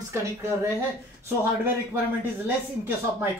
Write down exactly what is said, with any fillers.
connect कर रहे हैं, सो hardware requirement is less in case of micro